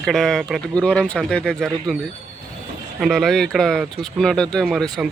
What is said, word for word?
ఇక్కడ ప్రతి గురువారం సంత అయితే జరుగుతుంది. అండ్ అలాగే ఇక్కడ చూసుకున్నట్టయితే మరి సంత